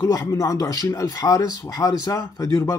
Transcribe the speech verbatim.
كل واحد منه عنده عشرين ألف حارس وحارسة، فديروا بالكم